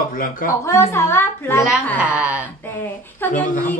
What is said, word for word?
블랑카? 어, 허여사와 블랑카. 블랑카. 네, 현현이